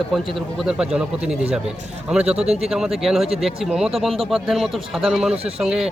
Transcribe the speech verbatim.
পঞ্চায়েতের উপপ্রধান বা জনপ্রতিনিধি যাবে। আমরা যতদিন থেকে আমাদের জ্ঞান হয়েছে দেখছি মমতা বন্দ্যোপাধ্যায়ের মতো সাধারণ মানুষের সঙ্গে